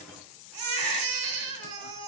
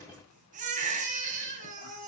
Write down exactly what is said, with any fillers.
(no speech)